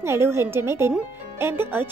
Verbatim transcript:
Ngày lưu hình trên máy tính, em tức ở